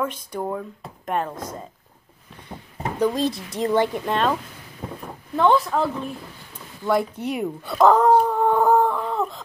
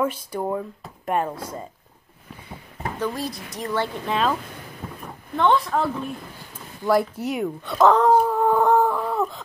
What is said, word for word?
Storm battle set. Luigi, do you like it now? No, it's ugly. Like you. Oh!